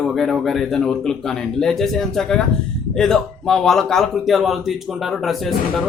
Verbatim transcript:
వగైరా వగైరా ఏదైనా వర్కులకు కానివ్వండి. లేచేసి చక్కగా ఏదో మా వాళ్ళ కాలకృత్యాలు వాళ్ళు తీర్చుకుంటారు, డ్రెస్ వేసుకుంటారు.